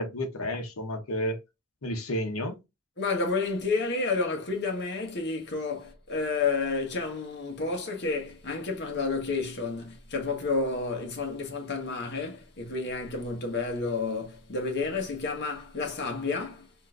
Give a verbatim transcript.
due tre, insomma, che me li segno. Guarda, volentieri, allora qui da me ti dico, eh, c'è un posto che anche per la location, cioè proprio in fron- di fronte al mare, e quindi è anche molto bello da vedere, si chiama La Sabbia,